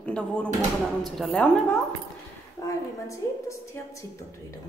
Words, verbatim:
in der Wohnung, wo wir dann uns wieder lernen war. Weil, wie man sieht, das Tier zittert wieder.